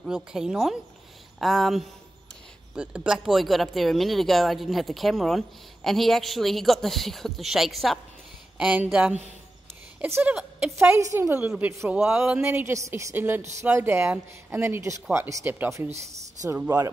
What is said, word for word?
real keen on. Um, Black Boy got up there a minute ago. I didn't have the camera on, and he actually he got the he got the shakes up, and um, it sort of it phased him a little bit for a while, and then he just he, he learned to slow down, and then he just quietly stepped off. He was sort of right at